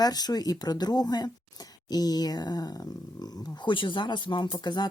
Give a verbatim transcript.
першу, і про друге. І е, хочу зараз вам показати